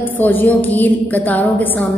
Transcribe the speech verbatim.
फौजियों की कतारों के सामने